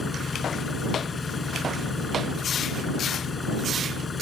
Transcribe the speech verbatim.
(no speech)